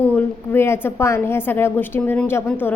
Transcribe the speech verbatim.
फूल, विड्याचं पान ह्या सगळ्या गोष्टी मिळून जे आपण तोरण